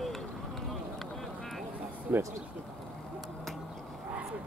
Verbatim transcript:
Missed.